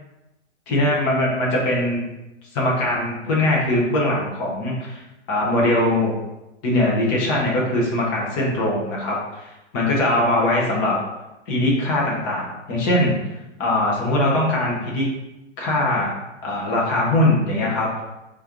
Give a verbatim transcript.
ทีนี้มันมันมันจะเป็นสมการพูดง่ายคือเบื้องหลังของโมเดล linear regression เนี่ยก็คือสมการเส้นตรงนะครับมันก็จะเอามาไว้สำหรับ predict ค่าต่างๆอย่างเช่นสมมุติเราต้องการ predict ค่าราคาหุ้นอย่างเงี้ยครับ